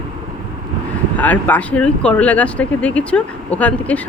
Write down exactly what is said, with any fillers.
আর পাশের ওই করলা গাছটাকে দেখেছো, ওখান থেকে